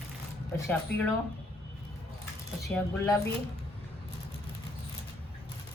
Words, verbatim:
પછી આ પીળો, પછી આ ગુલાબી,